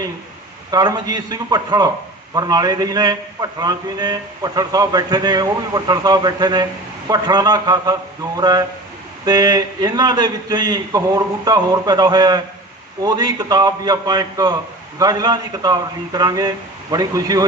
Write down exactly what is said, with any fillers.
ਕਰਮਜੀਤ ਸਿੰਘ ਭੱਠਲ ਬਰਨਾਲੇ ਦੇ ਨੇ, ਭੱਠਲਾਂ 'ਚ ਵੀ ਨੇ, ਭੱਠਲ ਸਾਹਿਬ ਬੈਠੇ ਨੇ, ਉਹ ਵੀ ਭੱਠਲ ਸਾਹਿਬ ਬੈਠੇ ਨੇ। ਭੱਠਲਾਂ ਦਾ ਖਾਸਾ ਜ਼ੋਰ ਹੈ ਤੇ ਇਹਨਾਂ ਦੇ ਵਿੱਚੋਂ ਹੀ ਇੱਕ ਹੋਰ ਬੂਟਾ ਹੋਰ ਪੈਦਾ ਹੋਇਆ ਹੈ, ਉਹਦੀ ਕਿਤਾਬ ਵੀ ਆਪਾਂ ਇੱਕ ਗਜ਼ਲਾਂ ਦੀ ਕਿਤਾਬ ਰਿਲੀਜ਼ ਕਰਾਂਗੇ। ਬੜੀ ਖੁਸ਼ੀ ਹੋਈ।